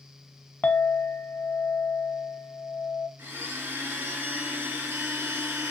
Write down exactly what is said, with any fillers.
(no speech)